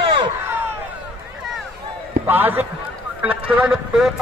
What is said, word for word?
పాసి